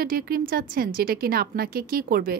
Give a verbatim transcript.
day cream চাচ্ছেন যেটা কিনা আপনাকে কি করবে,